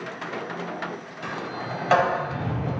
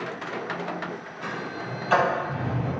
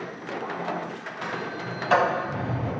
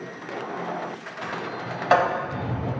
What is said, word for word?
(no speech)